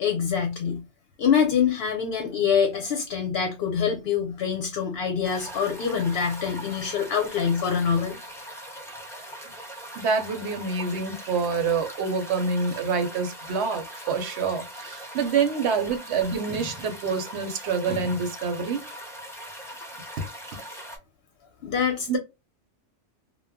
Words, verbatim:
Exactly. Imagine having an A I assistant that could help you brainstorm ideas or even draft an initial outline for a novel. That would be amazing for uh, overcoming writer's block for sure. But then does it uh, diminish the personal struggle and discovery? That's the